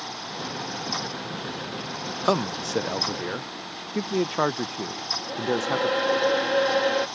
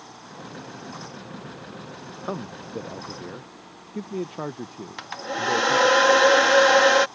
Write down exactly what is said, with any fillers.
"Um," said Elzevir, "give me a charge or two, and there's nothing..."